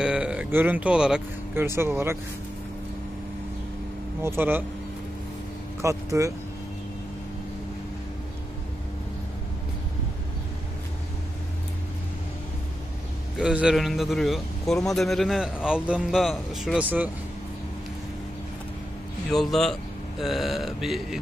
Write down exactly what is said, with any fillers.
Ee, görüntü olarak, görsel olarak motora kattığı gözler önünde duruyor. Koruma demirini aldığımda şurası yolda e, bir